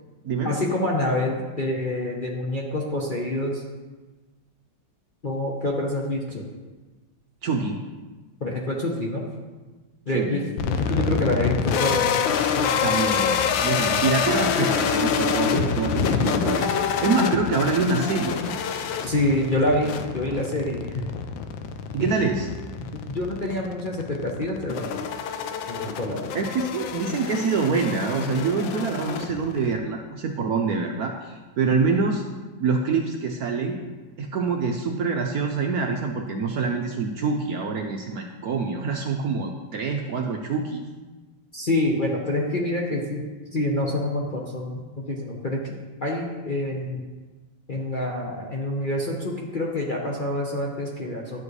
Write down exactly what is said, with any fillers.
Dime. Así como Annabelle de, de muñecos poseídos, ¿cómo- ¿qué otras has visto? Chucky. Por ejemplo, Chucky, ¿no? De Chucky. Yo creo que la hay. También. Y la es más, creo que ahora hay una serie. Sí, yo la vi, yo vi la serie. ¿Y qué tal es? Yo no tenía muchas expectativas, pero bueno, es que sí, dicen que ha sido buena, ¿no? O sea, yo, yo la verdad no sé dónde verla, no sé por dónde verla, pero al menos los clips que salen es como que súper gracioso. A mí me da risa porque no solamente es un Chucky ahora en ese manicomio, ahora son como tres, cuatro Chucky. Sí, bueno, pero es que mira que sí, sí, no son un montón, son muchísimos, pero es que hay eh, en la, en el universo Chucky creo que ya ha pasado eso antes que ya son